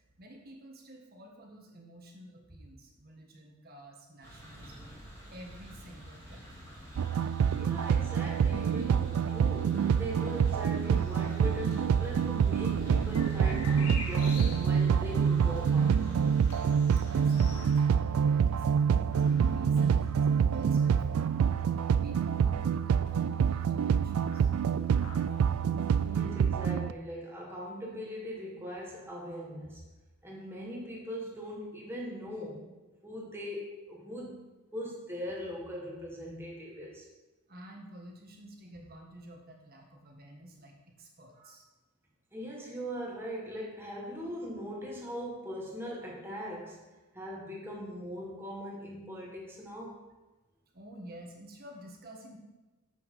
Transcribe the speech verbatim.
Many people still fall for those emotional appeals, religion, caste, nationalism, every single time. Yeah, exactly. You know, they know exactly why Twitter so well to make people try to be gossip while they do no harm. Yes, exactly. Like accountability requires awareness, and many people don't even know who they who who's their local representative is. And politicians take advantage of that lack of awareness like experts. Yes, you are right. Like, have you noticed how personal attacks have become more common in politics now? Oh, yes, instead of discussing